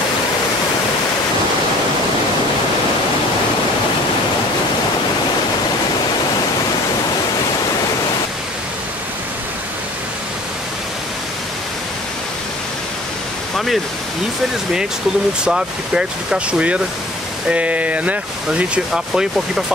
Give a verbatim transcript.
Família, infelizmente todo mundo sabe que perto de cachoeira, é, né, a gente apanha um pouquinho para